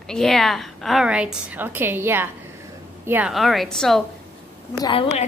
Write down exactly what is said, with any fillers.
Yeah, alright. Okay, yeah. Yeah, alright. So, I